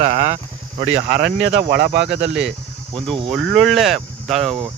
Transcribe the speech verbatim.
ನೋಡಿ, ಅರಣ್ಯದ ಒಳಭಾಗದಲ್ಲಿ ಒಂದು ಒಳ್ಳೊಳ್ಳೆ ದ